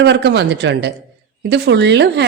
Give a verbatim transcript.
വർക്കും വന്നിട്ടുണ്ട്. ഇത് ഫുള്ളും